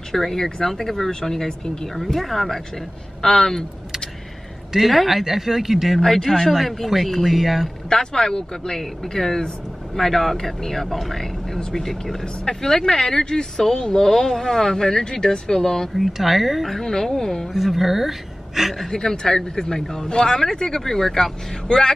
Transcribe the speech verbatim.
picture right here because I don't think I've ever shown you guys Pinky, or maybe I have actually. Um, did, did I? I? I feel like you did one I time, show like quickly. Yeah. That's why I woke up late, because my dog kept me up all night. It was ridiculous. I feel like my energy's so low, huh? My energy does feel low. Are you tired? I don't know. Because of her? I think I'm tired because of my dog. Well, I'm gonna take a pre-workout. We're actually